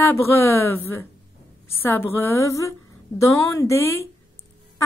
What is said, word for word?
s'abreuve, s'abreuve dans des